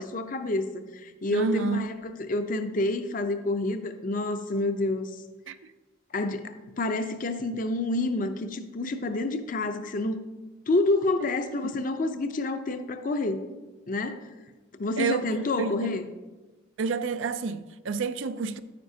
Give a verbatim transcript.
sua cabeça. E eu teve uma Aham. época, eu tentei fazer corrida, nossa, meu Deus. A de- Parece que assim tem um imã que te puxa pra dentro de casa, que você não. Tudo acontece pra você não conseguir tirar o tempo pra correr, né? Você já Eu, tentou eu, correr? eu já tenho, assim, eu sempre tinha um costume.